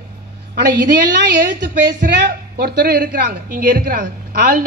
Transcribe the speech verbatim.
ஆனா இதையெல்லாம் எழுத்து பேசுற ஒருத்தர் இருக்கிறாங்க, இங்க இருக்கிறாங்க. ஆள்